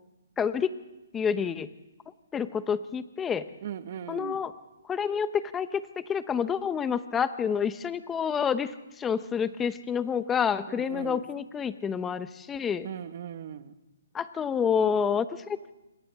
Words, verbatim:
売りっていうより困ってることを聞いて、うんうん、このこれによって解決できるかもどう思いますかっていうのを一緒にこうディスカッションする形式の方がクレームが起きにくいっていうのもあるし、うんうん、あと私が